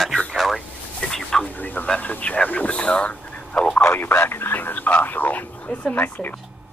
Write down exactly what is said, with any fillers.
Patrick Kelly. If you please leave a message after the tone, I will call you back as soon as possible. It's a message. Thank you.